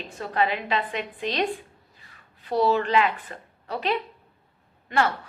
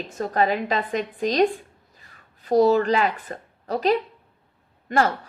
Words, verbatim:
So current assets is four lakhs. Okay. Now